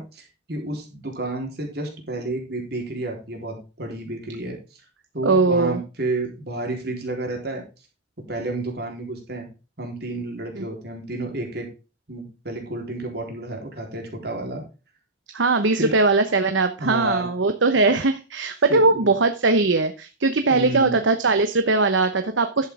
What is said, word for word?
कि उस दुकान से जस्ट पहले एक बे बेकरी आती है, बहुत बड़ी बेकरी है। तो वहाँ ओह! पे बाहर ही फ्रिज लगा रहता है, तो पहले हम दुकान में घुसते हैं, हम तीन लड़के हुँ। होते हैं, हम तीनों एक-एक उम, पहले कोल्ड ड्रिंक का बॉटल उठा उठाते हैं छोटा वाला, हाँ, बीस फिर रुपए वाला सेवन अप हाँ, हाँ, वो तो है। पता है फिर वो बहुत सही है, क्योंकि पहले क्या होता हुँ, था चालीस रुपए वाला आता था तो आपको